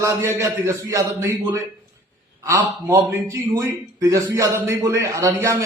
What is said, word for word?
दिया गया, तेजस्वी यादव नहीं बोले। आप मॉब लिंचिंग हुई, तेजस्वी यादव नहीं बोले। अररिया में